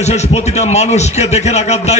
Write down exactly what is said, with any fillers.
দেশের প্রতিটা মানুষকে দেখে রাখার দায়িত্ব